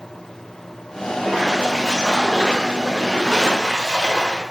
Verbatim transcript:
(no speech)